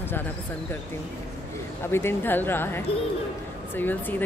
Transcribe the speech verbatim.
ज़्यादा पसंद करती हूँ। अभी दिन ढल रहा है, so you will see the